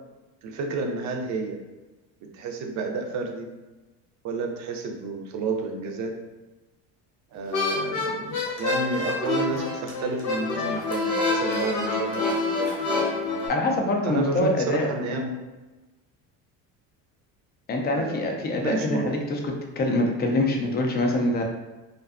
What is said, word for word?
الفكرة إن هل هي بتحسب بأداء فردي ولا بتحسب ببطولات وإنجازات؟ آه يعني أقوال الناس بتختلف من موسم للتاني على حسب اللاعب اللي شفناه. على حسب برضه أنا مستوى بشوف بصراحة إن الاداء. هي يعني انت عارف في في اداء كده ماشي. يخليك تسكت تتكلم، ما تتكلمش، ما تقولش مثلا ده